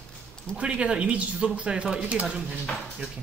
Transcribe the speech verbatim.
우클릭해서 이미지 주소 복사해서 이렇게 가져오면 되는데 이렇게